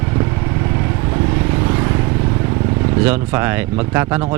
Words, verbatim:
Zone five. Magtatanong